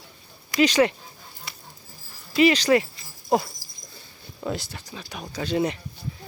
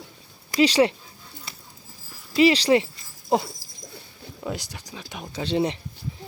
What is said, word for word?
Пішли. Пішли. О, ось так Наталка жене.